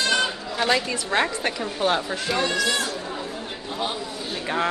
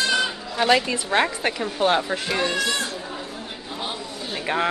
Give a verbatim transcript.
I like these racks that can pull out for shoes. Oh my god.